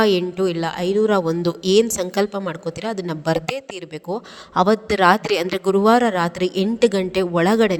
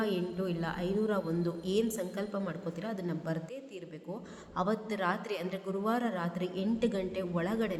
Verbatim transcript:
ಎಂಟು ಇಲ್ಲ ಐನೂರ ಒಂದು ಏನು ಸಂಕಲ್ಪ ಮಾಡ್ಕೋತೀರಾ ಅದನ್ನು ಬರದೇ ತೀರಬೇಕು. ಅವತ್ತು ರಾತ್ರಿ ಅಂದರೆ ಗುರುವಾರ ರಾತ್ರಿ ಎಂಟು ಗಂಟೆ ಒಳಗಡೆ